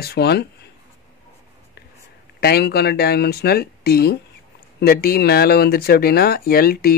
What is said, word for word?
minus one time கான dimensional t இந்த t மேல வந்துருச்சு அப்படினா L T